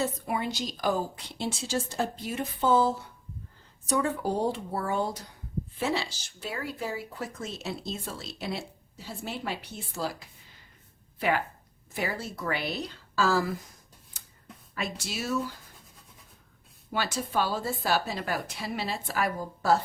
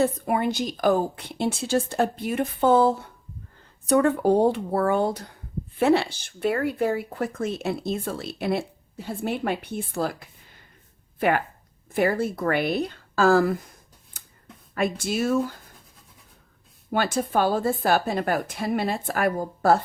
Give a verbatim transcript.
this orangey oak into just a beautiful sort of old world finish very, very quickly and easily. And it has made my piece look fa fairly gray. Um, I do want to follow this up. In about ten minutes, I will buff